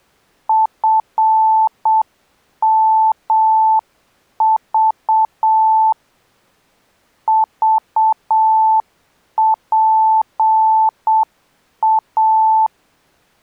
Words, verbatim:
(no speech)